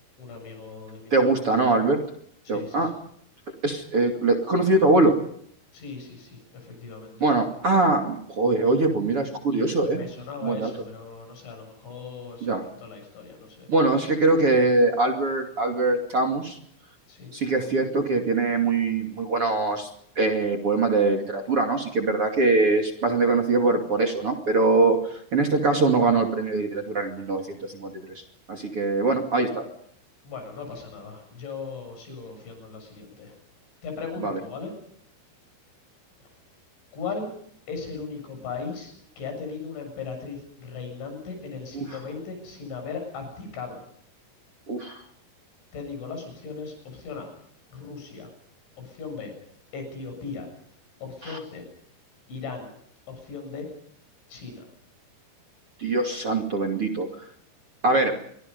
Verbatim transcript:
un amigo de mi ¿Te padre. gusta, no, Albert? Sí, Yo- sí, sí. ah, es, eh, le- ¿has conocido a tu abuelo? Sí, sí, sí, efectivamente. Bueno, ah, joder, oye, pues mira, es curioso, ¿eh? Me Un sonaba buen eso, dato. pero no sé, a lo mejor se Ya. inventó la historia, no sé. Bueno, es que creo que Albert, Albert Camus Sí, sí que es cierto que tiene muy, muy buenos eh, poemas de literatura, ¿no? Sí que es verdad que es bastante conocido por, por eso, ¿no? Pero en este caso no ganó el premio de literatura en mil novecientos cincuenta y tres. Así que, bueno, ahí está. bueno, no pasa nada. Yo sigo confiando en la siguiente. Te Vale. pregunto, ¿vale? ¿Cuál es el único país que ha tenido una emperatriz reinante en el siglo Uf, veinte sin haber abdicado? uf. Te digo las opciones. Opción A, Rusia. Opción B, Etiopía. Opción C, Irán. Opción D, China. Dios santo bendito. A ver,